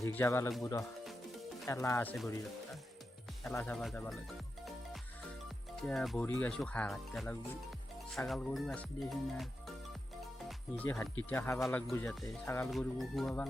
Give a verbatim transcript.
ঠিক যাবা লাগব ৰ খেলা আছে ভৰিৰ খেলা চাবা যাবা লাগব এতিয়া ভৰি গাইছোঁ খা কাটিব লাগব ছাগাল গৰু আছে দিয়েচোন নিজে ভাতকেইটা খাব লাগব যাতে ছাগাল গৰুকো খুৱাব